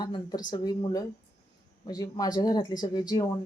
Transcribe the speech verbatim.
नंतर सगळी मुलं म्हणजे माझ्या घरातली सगळे जेवण